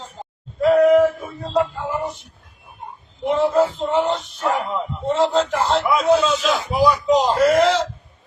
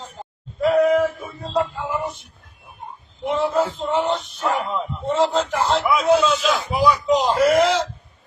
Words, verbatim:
ওরা বে চোরা রস্যা ওরা বে ডাহাই রস্যা